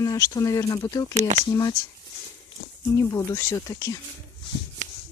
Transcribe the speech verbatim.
Что, наверное, бутылки я снимать не буду все-таки.